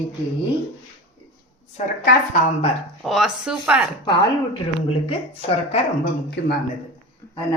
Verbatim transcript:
இன்னைக்கு சொரக்காய் சாம்பார். ஓ சூப்பர். பால் ஊற்றுறவங்களுக்கு சொரக்காய் ரொம்ப முக்கியமானது. அதனால